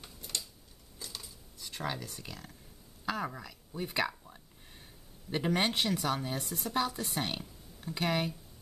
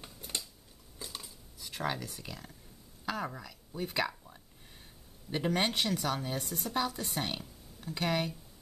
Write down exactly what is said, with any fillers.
Let's try this again. All right, we've got one. The dimensions on this is about the same, okay?